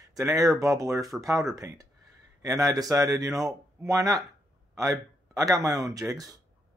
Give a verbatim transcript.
It's an air bubbler for powder paint. And I decided, you know, why not? I I got my own jigs.